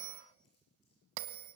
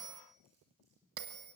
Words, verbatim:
(no speech)